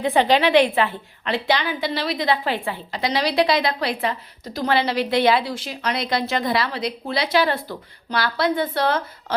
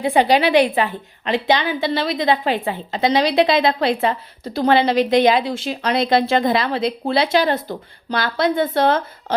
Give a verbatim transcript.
ते सगळ्यांना द्यायचं आहे आणि त्यानंतर नैवेद्य दाखवायचा आहे। आता नैवेद्य काय दाखवायचा, तर तुम्हाला नैवेद्य या दिवशी अनेकांच्या घरामध्ये कुलाचार असतो। मग आपण जसं